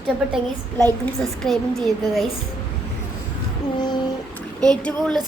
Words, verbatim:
ഇഷ്ടപ്പെട്ടെങ്കിൽ ലൈക്കും സബ്സ്ക്രൈബും ചെയ്യുക ഗൈസ്. ഏറ്റവും കൂടുതൽ